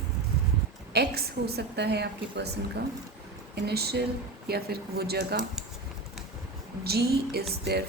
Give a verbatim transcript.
x हो सकता है आपकी पर्सन का इनिशियल या फिर वो जगह, जी इज़ देयर